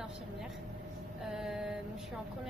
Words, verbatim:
infirmière. Euh, donc je suis en première